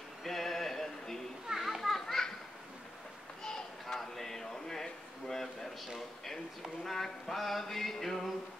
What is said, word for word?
Kale honek gure berso entzunak baditu.